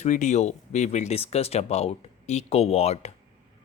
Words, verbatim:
video we will discuss about EcoWatt.